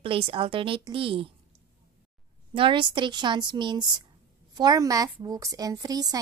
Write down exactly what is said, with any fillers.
placed alternately. No restrictions means four math books and three science